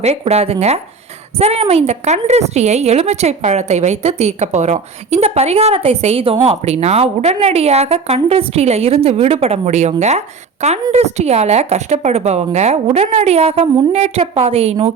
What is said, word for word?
கூடாதுங்க. சரி, நம்ம இந்த கண் திருஷ்டியை எலுமிச்சை பழத்தை வைத்து தீர்க்க போகிறோம். இந்த பரிகாரத்தை செய்தோம் அப்படின்னா உடனடியாக கண் திருஷ்டியில் இருந்து விடுபட முடியுங்க. கண் திருஷ்டியால் கஷ்டப்படுபவங்க உடனடியாக முன்னேற்ற பாதையை நோக்கி